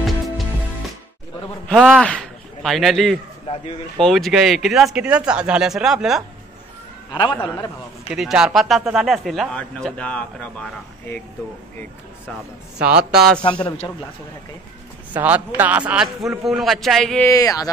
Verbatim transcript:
हा फायनली पहुंच गए. किती तास किती तास झाले असेल रे आपल्याला? आरामात आलो ना रे भावा. किती चार पाच तास तर झाले असतील ना? आठ नऊ दहा अकरा बारा एक दोन एक सहा सात तास. थांब त्याला विचारू ग्लास वगैरे काय. सात तास आज फुल फुल मच्छा आहे. आज